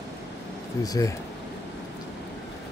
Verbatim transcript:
Dice